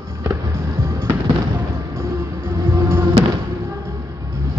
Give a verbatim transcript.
(no speech)